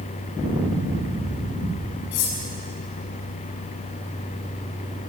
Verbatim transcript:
(no speech)